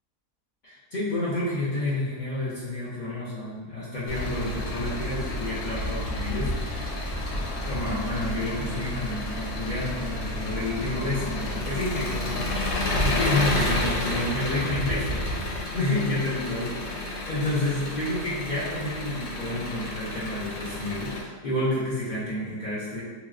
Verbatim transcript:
Sí, bueno, creo que ya tener el dinero de sabiendo que vamos a, a estar llenando de petróleo y que ya he trabajado con ellos, toma una mayor gasolina a cambiarnos, a nivel digo, pues, pues sí, que aquí no es el nivel de ingreso, ya te recuerdo. Entonces, yo creo que ya también podemos meter el tema de los desafíos. Igual creo que sí va a tecnificar este